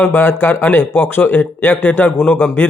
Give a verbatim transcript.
બળાત્કાર અને POCSO act હેઠળ ગુનો ગંભીર